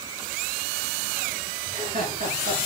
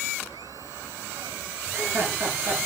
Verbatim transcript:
(no speech)